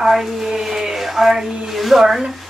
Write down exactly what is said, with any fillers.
I I learn